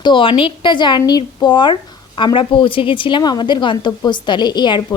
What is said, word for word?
তো অনেকটা জার্নির পর আমরা পৌঁছে গেছিলাম আমাদের গন্তব্যস্থলে এয়ারপোর্ট।